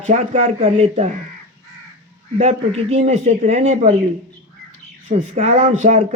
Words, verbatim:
साक्षात्कार कर लेता है। वह प्रकृति में स्थित रहने पर भी संस्कारानुसार